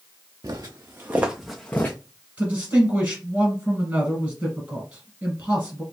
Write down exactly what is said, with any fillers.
To distinguish one from another was difficult, impossible